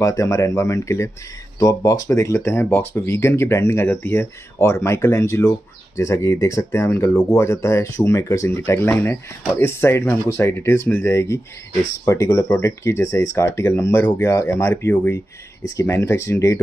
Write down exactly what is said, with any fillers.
बात है हमारे एनवायरनमेंट के लिए। तो अब बॉक्स पे देख लेते हैं, बॉक्स पे वीगन की ब्रांडिंग आ जाती है और माइकल एंजेलो जैसा कि देख सकते हैं हम, इनका लोगो आ जाता है, शू मेकर्स इनकी टैगलाइन है। और इस साइड में हमको सारी डिटेल्स मिल जाएगी इस पर्टिकुलर प्रोडक्ट की, जैसे इसका आर्टिकल नंबर हो गया, एमआरपी हो गई, इसकी मैन्युफैक्चरिंग डेट